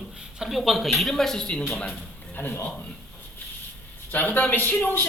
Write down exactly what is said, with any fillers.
삼 조 요건은 그 이름만 쓸 수 있는 것만 하는 거. 자, 그 다음에 실용시